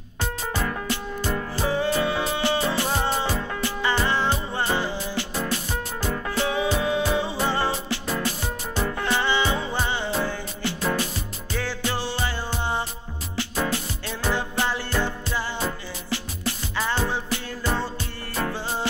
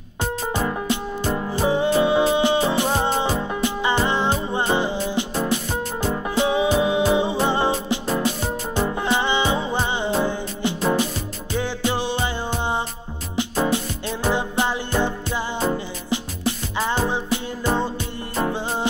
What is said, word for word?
In the valley of darkness, I will fear no evil,